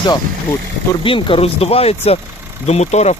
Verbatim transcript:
Все, турбінка роздувається, до мотора